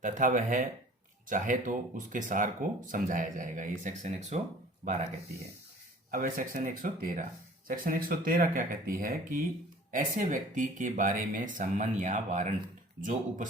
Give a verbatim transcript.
तथा वह चाहे तो उसके सार को समझाया जाएगा। ये सेक्शन एक सौ बारह कहती है। अब है सेक्शन एक सौ तेरह। सेक्शन एक सौ तेरह क्या कहती है कि ऐसे व्यक्ति के बारे में सम्मन या वारंट जो उप